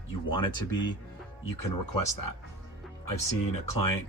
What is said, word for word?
you want it to be, you can request that. I've seen a client